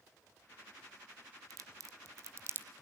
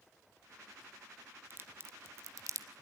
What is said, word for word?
(no speech)